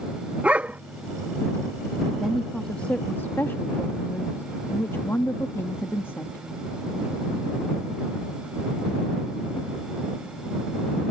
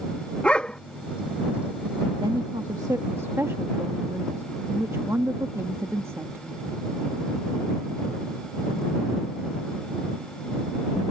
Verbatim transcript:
Then he thought of certain special drawing rooms in which wonderful things had been sent to him.